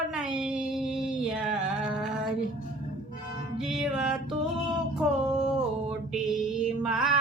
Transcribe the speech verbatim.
નહીં યાર જીવ તું ખોટી માં